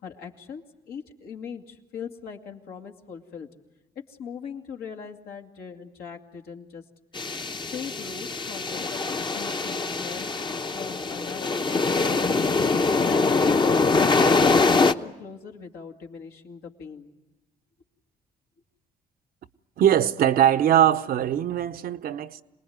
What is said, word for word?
Our actions, each image feels like a promise fulfilled. It's moving to realize that J- Jack didn't just change rules for the better, he changed them for alignment. That shift brings us even closer without diminishing the pain. Yes, that idea of uh, reinvention connects